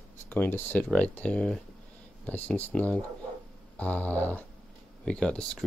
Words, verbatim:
It's going to sit right there, nice and snug. Uh, we got the screw